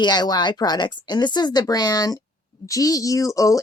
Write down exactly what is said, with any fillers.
D I Y products. And this is the brand G U O